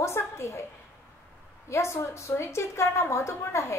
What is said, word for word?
हो सकती है। यह सुनिश्चित करना महत्वपूर्ण है